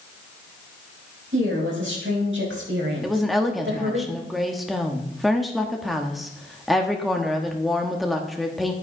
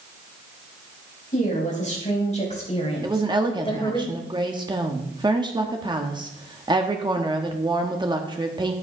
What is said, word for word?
Here was a strange experience. It was an elegant the mansion of grey stone, furnished like a palace, every corner of it warm with the luxury of paint